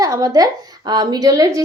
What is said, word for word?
আমাদের মিডলের যে